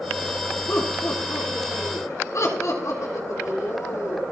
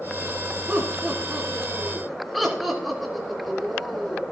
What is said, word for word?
(no speech)